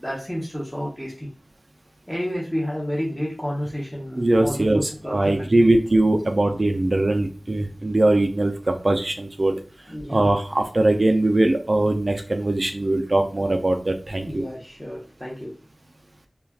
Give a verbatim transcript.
That seems to so tasty. Anyways, we had a very great conversation Yes, about the food yes, uh, I agree festival. with you about the internal uh, India regional compositions word. Yeah, Uh, after again, we will uh, next conversation we will talk more about that. Thank you. yeah, sure. Thank you.